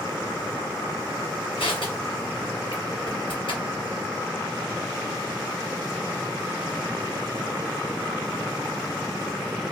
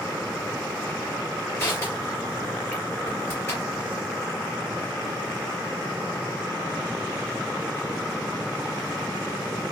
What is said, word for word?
(no speech)